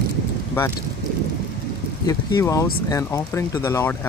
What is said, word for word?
But if he vows an offering to the Lord